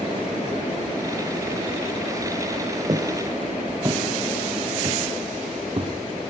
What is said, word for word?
(no speech)